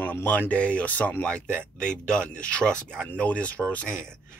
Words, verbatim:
on a Monday or something like that. They've done this. Trust me. I know this firsthand.